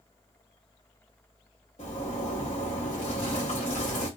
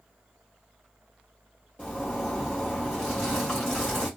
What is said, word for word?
(no speech)